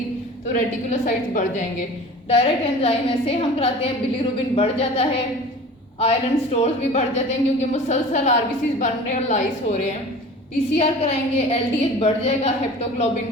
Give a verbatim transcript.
तो रेटिकुलोसाइट्स बढ़ जाएंगे। डायरेक्ट एंजाइम ऐसे हम कराते हैं, बिलीरुबिन बढ़ जाता है, आयरन स्टोर्स भी बढ़ जाते हैं क्योंकि मुसलसल आरबीसीज बन रहे हैं और लाइस हो रहे हैं। पीसीआर कराएंगे, एलडीएच बढ़ जाएगा, हेप्टोग्लोबिन